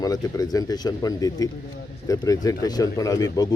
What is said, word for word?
मला ते प्रेझेंटेशन पण देतील, ते प्रेझेंटेशन पण आम्ही बघू.